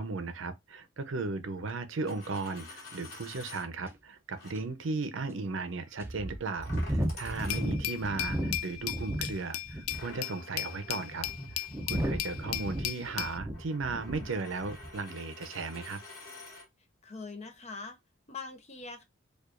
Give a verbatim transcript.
ข้อมูลนะครับก็คือดูว่าชื่อองค์กรหรือผู้เชี่ยวชาญครับกับลิงก์ที่อ้างอิงมาเนี่ยชัดเจนหรือเปล่าถ้าไม่มีที่มาหรือดูคลุมเครือควรจะสงสัยเอาไว้ก่อนครับคุณเคยเจอข้อมูลที่หาที่มาไม่เจอแล้วลังเลจะแชร์ไหมครับเคยนะคะบางที